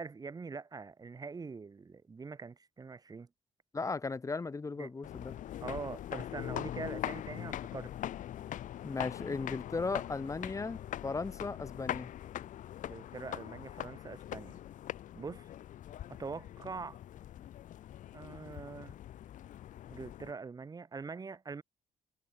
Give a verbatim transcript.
يا ابني لا النهائي دي ما كانتش اتنين وعشرين. لا كانت ريال مدريد وليفربول صدق. اه طب استنى قولي كده الاسامي تاني عشان افتكرت. ماشي انجلترا المانيا فرنسا اسبانيا. انجلترا المانيا فرنسا اسبانيا. بص اتوقع انجلترا آه... المانيا المانيا المانيا